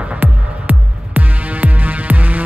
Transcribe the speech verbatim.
(no speech)